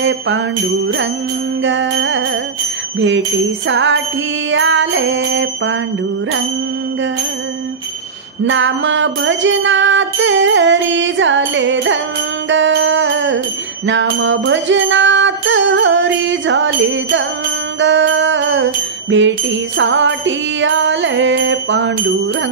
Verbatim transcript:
पांडुरंग भेटीसाठी आले पांडुरंग। नाम भजनात हरी झाले दंग, नाम भजनात हरी झाले दंग। भेटीसाठी आले पांडुरंग।